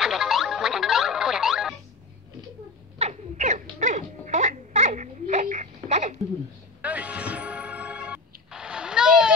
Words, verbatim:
hundred, one ten, quarter. One, two, three, four, five, six, seven.